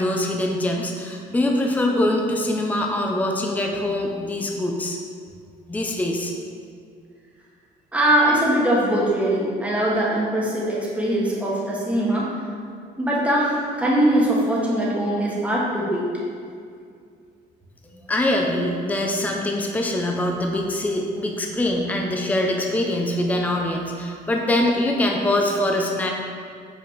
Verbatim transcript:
those hidden gems. Do you prefer going to cinema or watching at home these goods these days? Uh, it's a bit of both really. I love the impressive experience of the cinema, but the convenience of watching at home is hard to beat. I agree. There's something special about the big se- big screen and the shared experience with an audience. But then you can pause for a snack